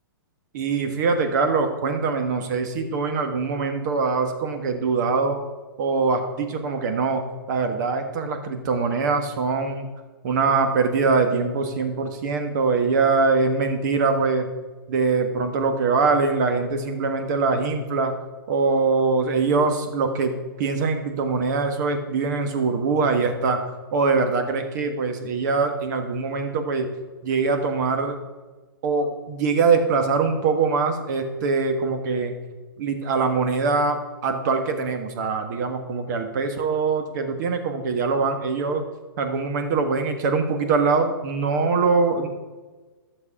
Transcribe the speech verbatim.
Y fíjate, Carlos, cuéntame, no sé si tú en algún momento has como que dudado o has dicho como que no, la verdad, estas las criptomonedas son una pérdida de tiempo cien por ciento, ella es mentira, pues de pronto lo que valen, la gente simplemente las infla o ellos los que piensan en criptomonedas, eso es, viven en su burbuja y ya está. O de verdad crees que pues ella en algún momento pues llegue a tomar o llegue a desplazar un poco más este, como que li- a la moneda actual que tenemos, o sea, digamos como que al peso que tú tienes, como que ya lo van, ellos en algún momento lo pueden echar un poquito al lado, no lo,